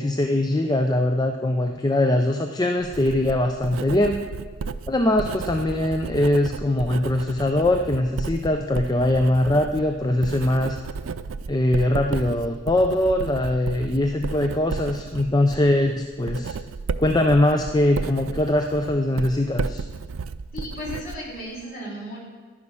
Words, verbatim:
dieciséis gigas, la verdad con cualquiera de las dos opciones te iría bastante bien. Además pues también es como el procesador que necesitas para que vaya más rápido, procese más eh, rápido todo la, y ese tipo de cosas. Entonces pues cuéntame más que como que otras cosas necesitas. Sí, pues eso de que me dices de la memoria,